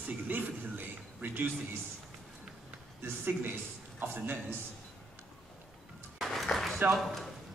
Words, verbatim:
significantly reduces the thickness of the lens. So